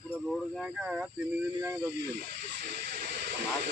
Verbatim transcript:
पूरा रोड जाएगा तीन दिन जाएगा दस दिन